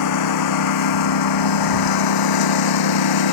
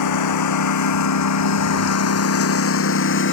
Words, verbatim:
(no speech)